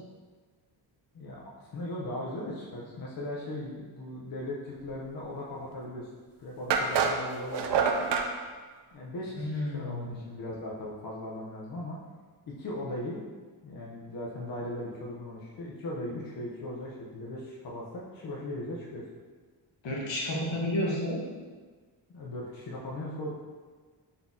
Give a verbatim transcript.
Ya aslında yok daha güzel de çıkar. Mesela şey bu devlet ceplerinde oda kapatabiliyorsun. Direkt oda kapatabiliyorsun. Yani beş kişi çıkar onun için biraz daha tabii fazla alan lazım ama iki odayı yani zaten daireler iki odadan oluşuyor. İki odayı üç ve iki olacak şekilde beş kişi kapatsak kişi başı yedi yüze çıkıyor. Dört kişi kapatabiliyorsa dört kişi kapanıyorsa